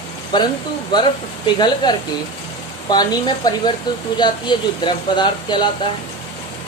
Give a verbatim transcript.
परंतु बर्फ पिघल करके पानी में परिवर्तित हो जाती है, जो द्रव पदार्थ कहलाता है।